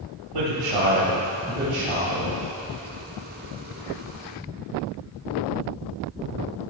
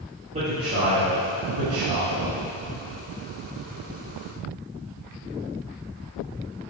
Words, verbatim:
Look at child, look at child.